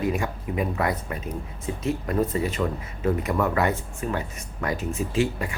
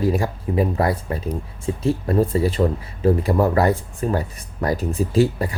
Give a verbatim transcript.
ดีนะครับ Human Rights หมายถึงสิทธิมนุษยชนโดยมีคำว่า Rights ซึ่งหมายหมายถึงสิทธินะครับ